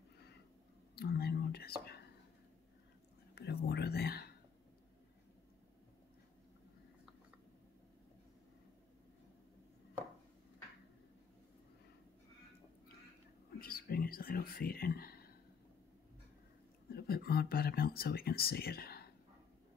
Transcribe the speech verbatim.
And then we'll just a little bit of water there. We'll just bring his little feet in. A little bit more buttermilk so we can see it.